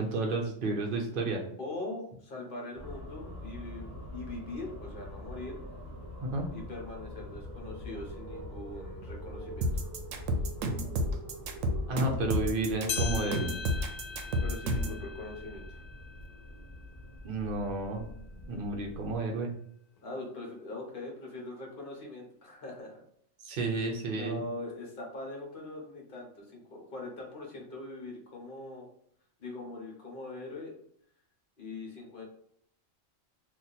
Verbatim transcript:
en todos los libros de historia. O salvar el mundo y, vi- y vivir, o sea, no morir Ajá. y permanecer desconocido sin ningún reconocimiento. Ajá, pero vivir en como el... Pero sin ningún reconocimiento. No, morir como héroe. Ah, pref- ok, prefiero el reconocimiento. Sí, sí. No, está parejo, pero ni tanto. cinco- cuarenta por ciento vivir como, digo, morir como héroe y cincuenta.